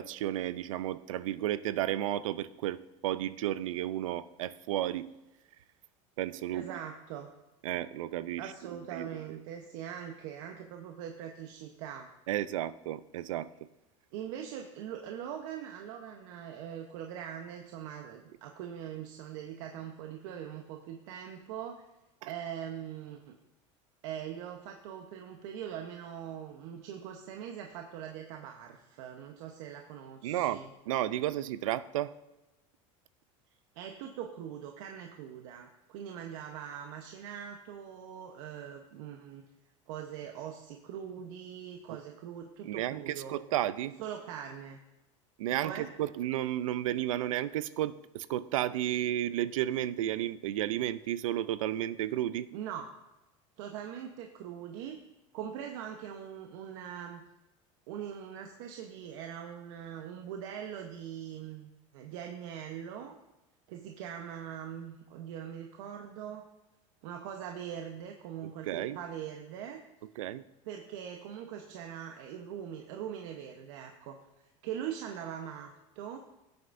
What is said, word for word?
azione, diciamo, tra virgolette, da remoto per quel po' di giorni che uno è fuori. Penso tu Esatto. eh, lo capisci meglio. Assolutamente, sì, anche, anche proprio per praticità. Esatto, esatto. Invece Lo- Logan, a Logan, eh, quello grande, insomma, a cui mi, mi sono dedicata un po' di più, avevo un po' più tempo, ehm, eh, gli ho fatto per un periodo, almeno un cinque sei mesi, ha fatto la dieta BARF, non so se la No, conosci. no, di cosa si tratta? È tutto crudo, carne cruda, quindi mangiava macinato, eh, mm, cose, ossi crudi, cose crude, tutto Neanche crudo, scottati? solo carne. Neanche Come? scot- non, non venivano neanche scot- scottati leggermente gli, ali- gli alimenti, solo totalmente crudi? No, totalmente crudi, compreso anche un, una, un- una specie di, era un, un budello di, di agnello che si chiama, oddio non mi ricordo, una cosa verde, comunque Ok, felpa verde, ok. perché comunque c'era il rumi- rumine verde, ecco, che lui ci andava matto